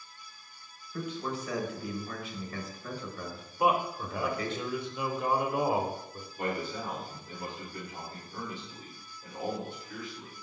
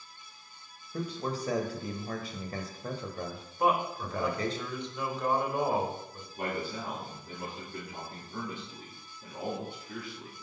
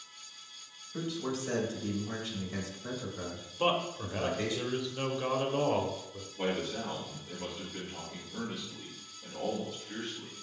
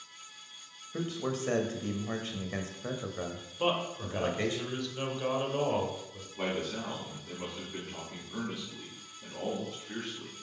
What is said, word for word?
Troops were said to be marching against Petrograd. But The perhaps delegation there is no God at all. With By the sound, they must have been talking earnestly and almost fiercely.